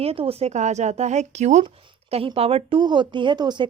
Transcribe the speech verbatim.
है तो उसे कहा जाता है क्यूब, कहीं पावर टू होती है तो उसे